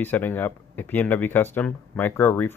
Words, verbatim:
Setting up a P N W Custom micro refresh